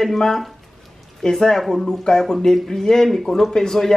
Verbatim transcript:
eza ya koluka ya ko débrier mikolo pezo ya